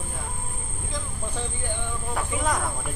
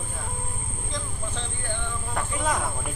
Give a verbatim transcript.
Ini kan masa dia uh, pakai lah,